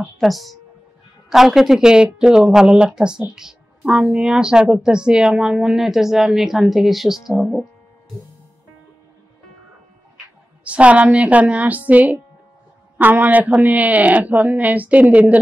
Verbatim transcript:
কালকে থেকে একটু ভালো লাগতেছে। আমি আশা করতেছি, আমার মনে হইতেছে আমি এখান থেকে সুস্থ হব। স্যার, আমি এখানে আসছি, আমার এখানে এখন তিন দিন ধরে